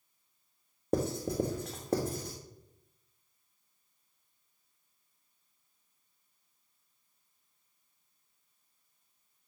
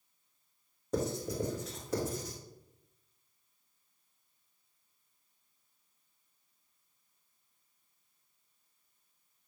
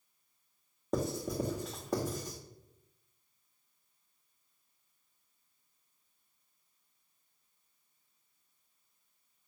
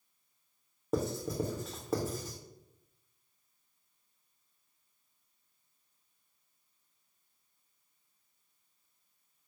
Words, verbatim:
(no speech)